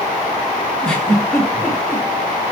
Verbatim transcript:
(no speech)